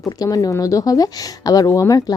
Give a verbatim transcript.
সম্পর্কে আমার ননদও হবে, আবার ও আমার